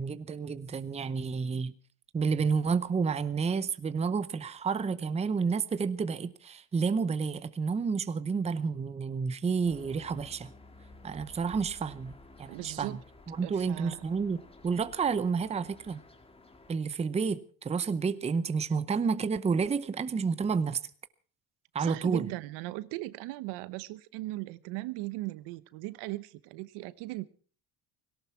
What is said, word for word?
جدا جدا يعني، باللي بنواجهه مع الناس وبنواجهه في الحر كمان، والناس بجد بقت لا مبالاة، اكنهم مش واخدين بالهم من ان في ريحة وحشة. انا بصراحة مش فاهمة، يعني مش فاهمة بالظبط. وانتوا ف انتوا مش فاهمين ليه. والرق على الامهات على فكرة، اللي في البيت راس البيت، انت مش مهتمة كده بولادك يبقى انت مش مهتمة بنفسك على صح جدا. طول. ما انا قلت لك انا ب- بشوف انه الاهتمام بيجي من البيت، ودي اتقالت لي اتقالت لي اكيد